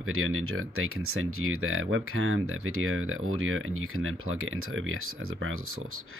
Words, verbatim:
Video Ninja, they can send you their webcam, their video, their audio, and you can then plug it into O B S as a browser source.